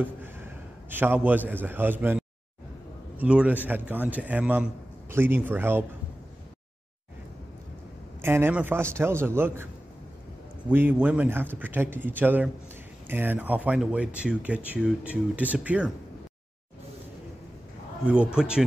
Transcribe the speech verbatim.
Shah was as a husband. Lourdes had gone to Emma pleading for help. And Emma Frost tells her, look, we women have to protect each other, and I'll find a way to get you to disappear. We will put you in